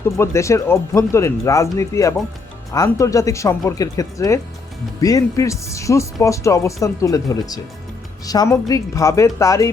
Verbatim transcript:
বক্তব্য দেশের অভ্যন্তরীণ রাজনীতি এবং আন্তর্জাতিক সম্পর্কের ক্ষেত্রে বিএনপির সুস্পষ্ট অবস্থান তুলে ধরেছে। সামগ্রিকভাবে তার এই